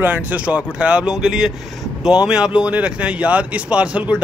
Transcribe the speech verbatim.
Brand से stock उठाया आप लोगों के लिए। दुआ में आप लोगों ने रखना है याद। इस पार्सल को